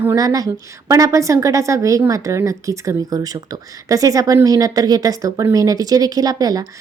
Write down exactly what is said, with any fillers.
होणार नाही, पण आपण संकटाचा वेग मात्र नक्कीच कमी करू शकतो. तसेच आपण मेहनत तर घेत असतो, पण मेहनतीचे देखील आपल्याला